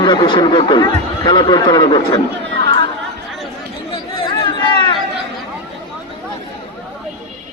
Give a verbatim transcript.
হোসেন গোকুল খেলা পরিচালনা করছেন।